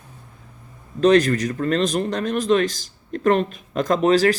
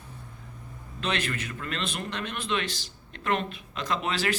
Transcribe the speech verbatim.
dois dividido por menos um dá menos dois. E pronto, acabou o exercício.